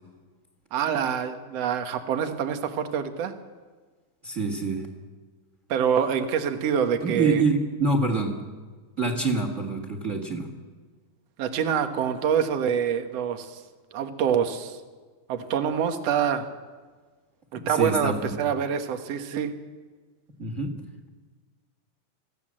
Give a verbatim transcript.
Ah, la, la japonesa también está fuerte ahorita. Sí, sí. Pero ¿en qué sentido? De Y, que y- no, perdón. La China, perdón, creo que la China. la China con todo eso de los autos autónomos está, está Sí, buena de está. empezar a ver eso. Sí, sí. Ujú.